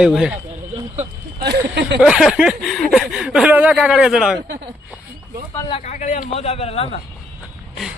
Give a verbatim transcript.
એવું છે કાકડિયા ચડાવે ગોપાલ ના કાકડિયા મોજા કરે લાંબા